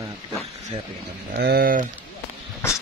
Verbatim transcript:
Nah, saya pengen. Uh,